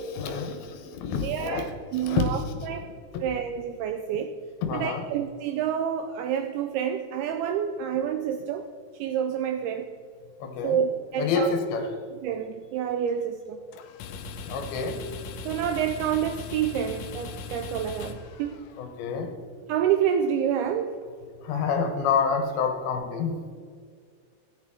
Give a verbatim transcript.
They are not my friends, if I say, but I Uh-huh. consider I have two friends. I have one, I have one sister. She's also my friend. So Okay. A that real counts as sister. friend. Yeah, real sister. Okay. So now that count as three friends. That's that's all I have. Okay. How many friends do you have? I have not. I've stopped counting.